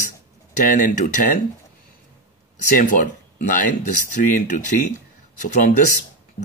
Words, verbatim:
ten into ten. Same for nine. This is three into three. So from this